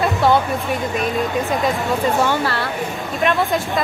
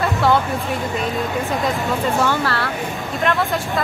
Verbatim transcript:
Top os vídeos dele, tenho certeza que vocês vão amar. E pra vocês que tá